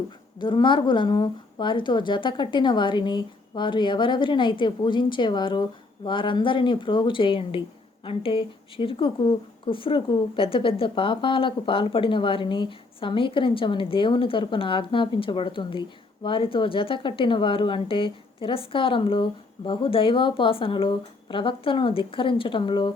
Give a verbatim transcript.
దుర్మార్గులను, వారితో జతకట్టిన వారిని, వారు ఎవరెవరినైతే పూజించేవారో వారందరినీ ప్రోగు చేయండి. అంటే షిర్కుకు, కుఫ్రుకు, పెద్ద పెద్ద పాపాలకు పాల్పడిన వారిని సమీకరించమని దేవుని తరపున ఆజ్ఞాపించబడుతుంది. వారితో జత కట్టిన వారు అంటే తిరస్కారంలో, బహుదైవోపాసనలో, ప్రవక్తలను ధిక్కరించటంలో,